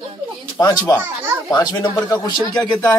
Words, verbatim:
पांचवा पांचवें नंबर का क्वेश्चन क्या कहता है?